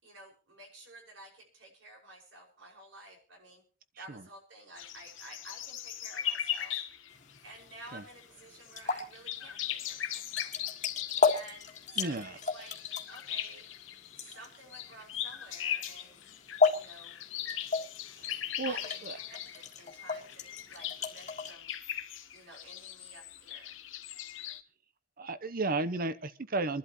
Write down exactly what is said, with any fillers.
you know, make sure that I could take care of myself my whole life. I mean, that was Sure. the whole thing. I, I, I, I can take care of myself. And now I'm Sure. in a position where I really can't take care of myself. And so Yeah. it's like, okay, something went wrong somewhere. And, you know, Well, I didn't uh, catch this in time to, like, prevent it from, you know, ending me up here. I, yeah, I mean, I, I think I